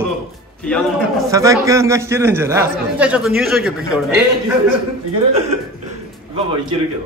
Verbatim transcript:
ピアノ佐々木くんが弾けるんじゃない？じゃあちょっと入場曲来て俺ね。え？いける？まあまあいけるけど。